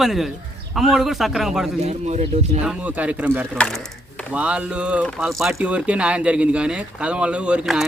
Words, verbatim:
ఇబ్బంది లేదు, అమ్మఒడి కూడా సక్రమంగా పడుతుంది. జగన్మోహన్ రెడ్డి వచ్చిన కార్యక్రమం పెడతారు వాళ్ళు, వాళ్ళ పార్టీ వరకే న్యాయం జరిగింది కానీ కథం వాళ్ళ వరకు న్యాయం